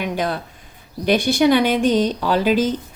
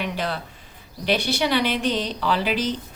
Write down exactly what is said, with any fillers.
and decision అనేది already